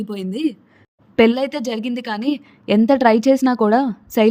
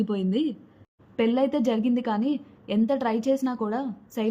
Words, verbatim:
అయిపోయింది. పెళ్ళైతే జరిగింది కానీ ఎంత ట్రై చేసినా కూడా శైలు